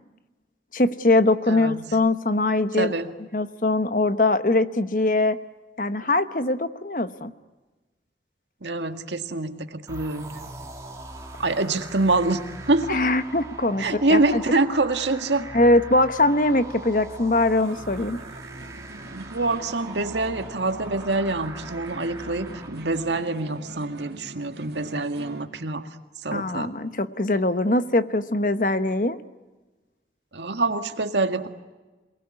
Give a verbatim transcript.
Çiftçiye Evet. dokunuyorsun, sanayiciye Tabii. dokunuyorsun, orada üreticiye, yani herkese dokunuyorsun. Evet, kesinlikle katılıyorum. Ay, acıktım vallahi. Konuşurken Yemekten acıktım. konuşunca. Evet, bu akşam ne yemek yapacaksın? Bari onu sorayım. Bu akşam bezelye, taze bezelye almıştım. Onu ayıklayıp bezelye mi yapsam diye düşünüyordum. Bezelye yanına pilav, salata. A! Çok güzel olur. Nasıl yapıyorsun bezelyeyi? Aaa, havuç, bezelye